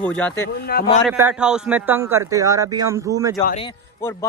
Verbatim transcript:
हो जाते, हमारे पेट हाउस में तंग करते यार। अभी हम जू में जा रहे हैं और